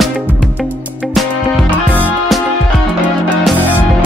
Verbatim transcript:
(no speech)